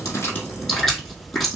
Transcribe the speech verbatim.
(no speech)